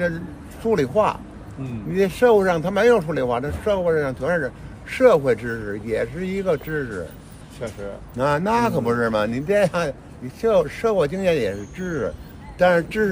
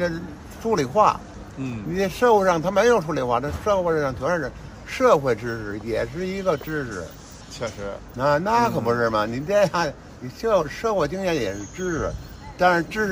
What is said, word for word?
数理化，嗯，你社会上他没有数理化，这社会上全是社会知识，也是一个知识。确实，啊，那可不是嘛，嗯、你这样，你社社会经验也是知识，但是知识。